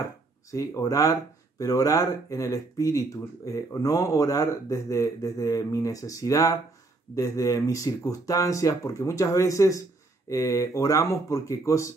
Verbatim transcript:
¿sí? Orar, pero orar en el espíritu, eh, no orar desde, desde mi necesidad, desde mis circunstancias, porque muchas veces eh, oramos porque cos,